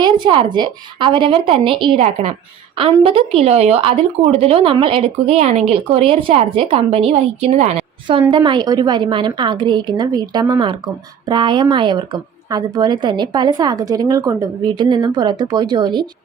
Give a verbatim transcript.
Courier charge അവരവർ തന്നെ ഈടാക്കണം. അൻപത് കിലോയോ അതിൽ കൂടുതലോ നമ്മൾ എടുക്കുകയാണെങ്കിൽ കൊറിയർ ചാർജ് കമ്പനി വഹിക്കുന്നതാണ്. സ്വന്തമായി ഒരു വരുമാനം ആഗ്രഹിക്കുന്ന വീട്ടമ്മമാർക്കും പ്രായമായവർക്കും അതുപോലെ തന്നെ പല സാഹചര്യങ്ങൾ കൊണ്ടും വീട്ടിൽ നിന്നും പുറത്തു പോയി ജോലി